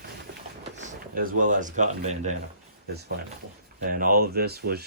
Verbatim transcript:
as well as cotton bandana is flammable. And all of this was